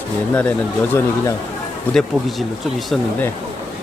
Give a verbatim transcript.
옛날에는 여전히 그냥 무대뽀 기질로 좀 있었는데